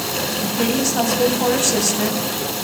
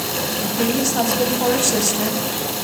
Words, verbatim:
Brady's husband or his sister.